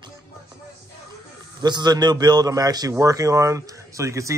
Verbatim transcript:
This is a new build I'm actually working on, so you can see